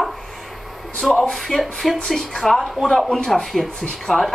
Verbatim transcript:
so auf vierzig Grad oder unter vierzig Grad.